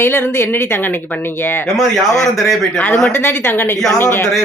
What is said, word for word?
இருந்து என்னடி தங்க அன்னைக்கு பண்ணீங்க? அது மட்டும் தாண்டி தங்க அன்னைக்கு பண்ணீங்க.